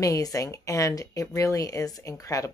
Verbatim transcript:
amazing, and it really is incredible.